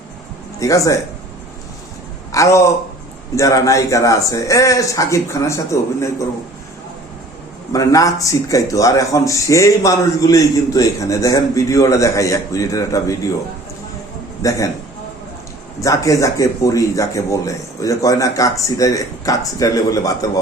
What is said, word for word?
ঠিক আছে? আরো যারা নায়িকারা আছে, এ সাকিব খানের সাথে অভিনয় করব, মানে নাক ছিটকাইতো। আর এখন সেই মানুষগুলি কিন্তু এখানে দেখেন, ভিডিওটা দেখাই, এক মিনিটের একটা ভিডিও দেখেন। যাকে যাকে পড়ি যাকে বলে, ওই যে কয় না কাক ছিটাই, কাক ছিটাইলে বলে ভাতের